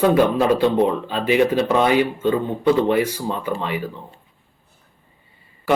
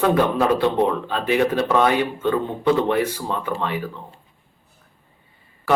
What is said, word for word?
പ്രസംഗം നടത്തുമ്പോൾ അദ്ദേഹത്തിന് പ്രായം വെറും മുപ്പത് വയസ്സ് മാത്രമായിരുന്നു.